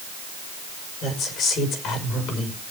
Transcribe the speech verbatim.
that succeeds admirably.